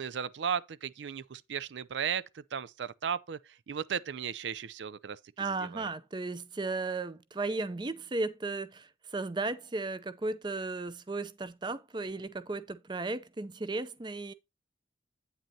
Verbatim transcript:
зарплаты, какие у них успешные проекты, там стартапы. И вот это меня чаще всего как раз таки задевает. Ага, то есть, э, твои амбиции- это создать, э, какой-то свой стартап или какой-то проект интересный.